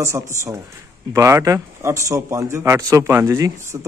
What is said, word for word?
सत्त सौ बाहठ अठ सौ पांच अठ सौ पांच जी।